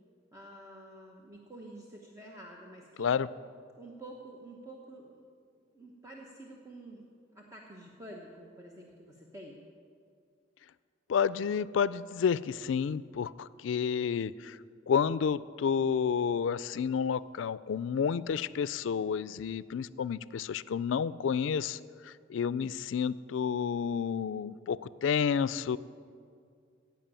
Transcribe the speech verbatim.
ah, me corrige se eu estiver errada, mas que é Claro. um pouco um pouco um parecido com ataques de pânico, por exemplo, que você tem? Pode pode dizer que sim, porque quando eu tô, assim, num local com muitas pessoas e principalmente pessoas que eu não conheço, eu me sinto um pouco tenso.